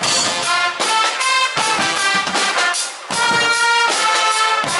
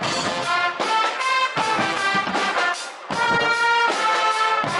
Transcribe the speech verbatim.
(no speech)